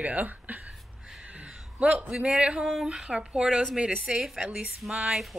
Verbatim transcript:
Go. Well, we made it home. Our Portos made it safe, at least my